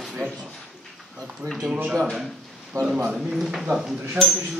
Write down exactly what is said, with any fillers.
Poi c'è un problema. Parla male, mi fa un trecento